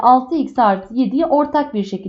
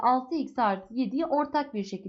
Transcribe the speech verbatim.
altı x artı yediyi ortak bir şekilde